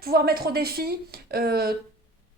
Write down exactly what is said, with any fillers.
pouvoir mettre au défi euh,